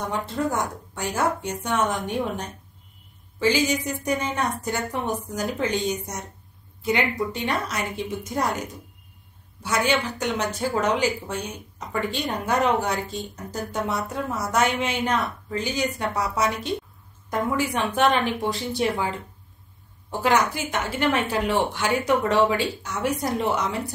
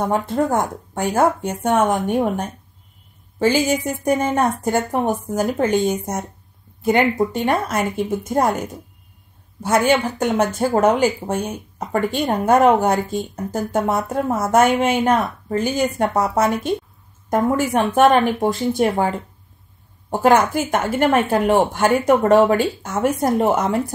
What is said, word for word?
సమర్థుడు కాదు, పైగా వ్యసనాలన్నీ ఉన్నాయి. పెళ్లి చేసేస్తేనైనా స్థిరత్వం వస్తుందని పెళ్లి చేశారు. కిరణ్ పుట్టినా ఆయనకి బుద్ధి రాలేదు. భార్యాభర్తల మధ్య గొడవలు ఎక్కువయ్యాయి. అప్పటికి రంగారావు గారికి అంతంత మాత్రం ఆదాయమే అయినా పెళ్లి చేసిన పాపానికి తమ్ముడి సంసారాన్ని పోషించేవాడు. ఒక రాత్రి తాగిన మైకంలో భార్యతో గొడవబడి ఆవేశంలో ఆమెను